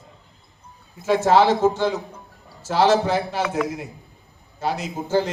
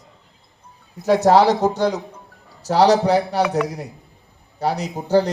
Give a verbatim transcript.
ఇట్లా చాలా కుట్రలు చాలా ప్రయత్నాలు జరిగినాయి. కానీ ఈ కుట్రలు